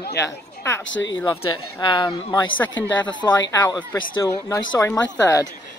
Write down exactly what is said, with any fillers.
Yeah, absolutely loved it. Um, my second ever flight out of Bristol, no sorry, my third.